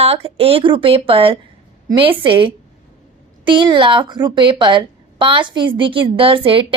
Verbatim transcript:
लाख एक रुपये पर में से तीन लाख रुपए पर पाँच फीसदी की दर से